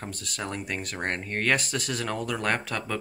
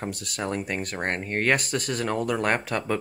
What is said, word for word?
comes to selling things around here. Yes, this is an older laptop, but